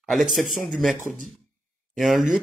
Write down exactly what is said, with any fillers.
à l'exception du mercredi, et un lieu